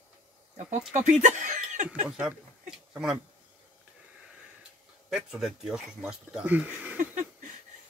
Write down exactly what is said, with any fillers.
Ja pokkapita. On se semmonen Pepsodentti joskus maistu täällä.